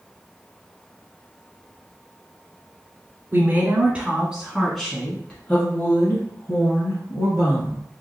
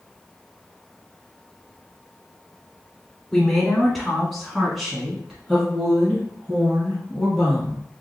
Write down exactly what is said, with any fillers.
We made our tops heart-shaped of wood, horn, or bone.